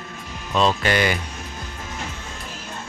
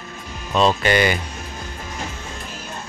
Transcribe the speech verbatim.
Ok.